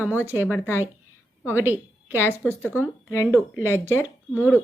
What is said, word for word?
నమోదు చేయబడతాయి. ఒకటి క్యాష్ పుస్తకం, రెండు లెడ్జర్, మూడు